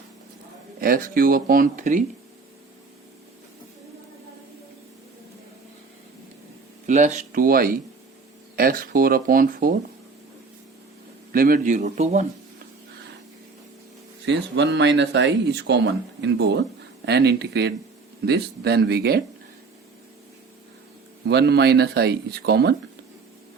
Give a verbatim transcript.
X cube upon three plus two I x four upon four limit zero to one. Since one minus I is common in both and integrate this, then we get one minus I is common